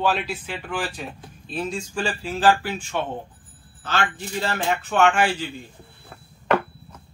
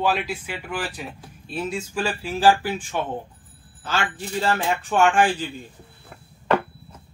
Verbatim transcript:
Quality set রয়েছে in display fingerprint সহ, আট জিবি র্যাম, একশো আঠাশ জিবি।